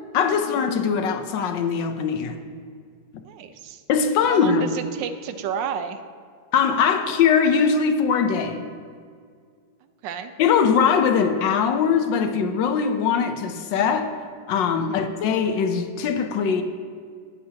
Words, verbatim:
I've just learned to do it outside in the open air. Nice. It's fun. How long does it take to dry? Um, I cure usually for a day. Okay. It'll dry within hours, but if you really want it to set, um, a day is typically